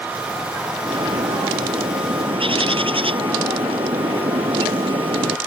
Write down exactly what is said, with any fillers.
(no speech)